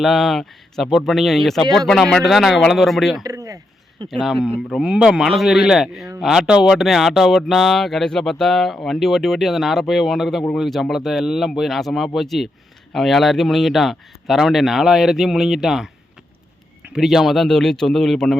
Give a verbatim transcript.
எல்லாம் சப்போர்ட் பண்ணிங்க. நீங்கள் சப்போர்ட் பண்ணால் மட்டும்தான் நாங்கள் வளர்ந்து வர முடியும். ஏன்னா ரொம்ப மனசு தெரியல. ஆட்டோ ஓட்டுனேன், ஆட்டோ ஓட்டினா கடைசியில் பார்த்தா வண்டி ஓட்டி ஓட்டி அந்த நாரை போய் ஓனருக்கு தான் கொடுக்கணும் சம்பளத்தை. எல்லாம் போய் நாசமாக போச்சு. அவன் ஏழாயிரத்தையும் முழுங்கிட்டான், தர வேண்டிய நாலாயிரத்தையும் முழுங்கிட்டான். பிடிக்காம தான் இந்த தொழில் சொந்த தொழில் பண்ண